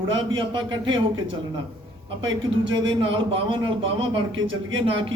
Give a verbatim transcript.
ਥੋੜਾ ਵੀ ਆਪਾਂ ਇਕੱਠੇ ਹੋ ਕੇ ਚੱਲਣਾ, ਆਪਾਂ ਇੱਕ ਦੂਜੇ ਦੇ ਨਾਲ ਬਾਹਾਂ ਨਾਲ ਬਾਹਾਂ ਬਣ ਕੇ ਚੱਲੀਏ, ਨਾ ਕਿ